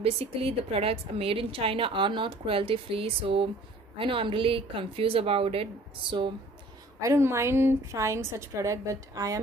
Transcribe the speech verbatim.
Basically the products made in China are not cruelty free, so I know I'm really confused about it. So I don't mind trying such product, but I am